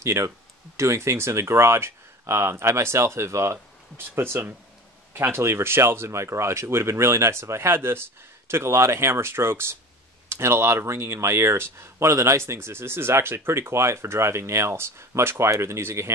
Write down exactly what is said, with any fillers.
you know, doing things in the garage. Um, I myself have uh, just put some cantilevered shelves in my garage. It would have been really nice if I had this. It took a lot of hammer strokes and a lot of ringing in my ears. One of the nice things is this is actually pretty quiet for driving nails, much quieter than using a hammer.